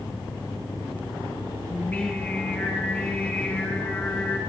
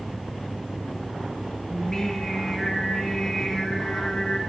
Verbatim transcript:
Beer.